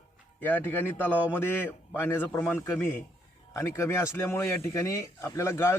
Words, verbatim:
या ठिकाणी तलावामध्ये पाण्याचं प्रमाण कमी आहे आणि कमी असल्यामुळे या ठिकाणी आपल्याला गाळ